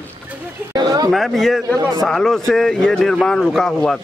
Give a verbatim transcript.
Ma'am, ये सालों से ये निर्माण रुका हुआ था।